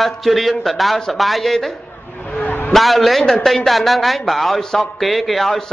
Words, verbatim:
chưa riêng ta đau sợ bài vậy đấy đau lên thằng tinh ta năng ánh bảo ôi sọc kế cái ôi